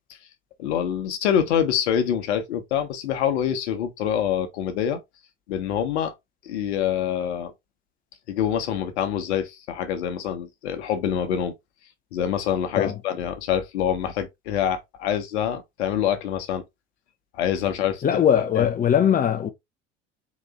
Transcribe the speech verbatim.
اللي هو الستيreotype الصعيدي ومش عارف ايه وبتاع، بس بيحاولوا ايه يصيغوه بطريقه كوميديه، بان هم ي- يجيبوا مثلا هما بيتعاملوا ازاي في حاجه زي مثلا زي الحب اللي ما بينهم، زي مثلا حاجه اه تانية مش عارف اللي هو محتاج، هي عايزه تعمل له اكل مثلا، عايزها مش عارف لا و... و... تهديه. ولما